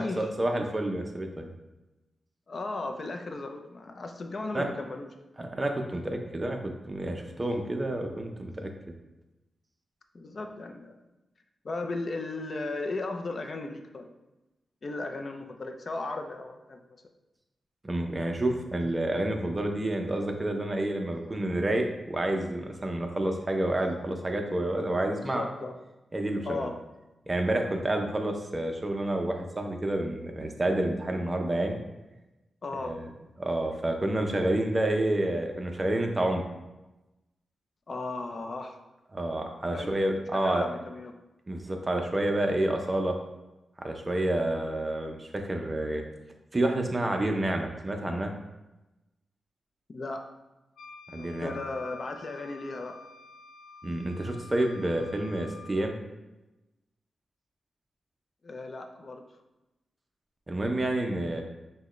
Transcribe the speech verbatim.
ص- صباح الفل يا سبيتك. اه في الاخر ظبط، اصل الجامعه دول ما انا بيكملوش. انا كنت متاكد، انا كنت يعني شفتهم كده وكنت متاكد. بالظبط يعني. بقى بال ال... ايه افضل اغاني ليك طيب؟ ايه الاغاني المفضله ليك سواء عربي او اجنبي مثلا؟ لما يعني شوف الاغاني المفضله دي، يعني انت قصدك كده اللي انا ايه لما بكون رايق وعايز مثلا اخلص حاجه وقاعد بخلص حاجات و- وعايز اسمعها، بالظبط اه. هي دي اللي بشغلها. اه يعني امبارح كنت قاعد بخلص آه، شغل انا وواحد صاحبي كده، بن- بنستعد للامتحان النهارده يعني. اه اه آه، فكنا مشغلين بقى ايه، آه، كنا مشغلين انت عمري. اه اه على حلو، شويه شغال اه. من كام يوم. بالظبط، على شويه بقى ايه اصاله، على شويه آه، مش فاكر آه، في واحده اسمها عبير نعمه، سمعت عنها؟ لا عبير نعمه. كده ابعت لي اغاني ليها بقى. مم. انت شفت طيب آه، فيلم ست ايام؟ آه لا برضه. المهم يعني ان